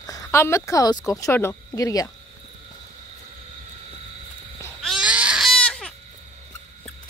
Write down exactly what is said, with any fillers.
अब मत खाओ उसको, छोड़ो, गिर गया।